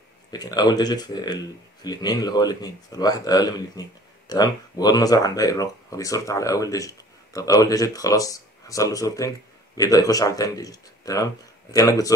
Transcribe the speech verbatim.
لكن اول ديجيت في ال... في الاثنين اللي هو الاثنين، فالواحد اقل من الاثنين تمام، بغض النظر عن باقي الرقم هو بيسورت على اول ديجيت. طب اول ديجيت خلاص حصل له سورتنج، بيبدا يخش على تاني ديجيت تمام، كانك بتسورت